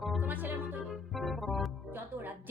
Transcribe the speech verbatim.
তোমার ছেলের মতো যত রাজ্যে